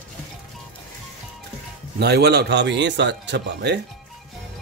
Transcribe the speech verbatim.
Nai well out having inside chapame.